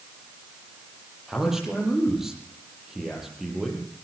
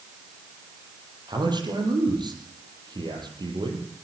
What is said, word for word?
How much do I lose? he asked feebly.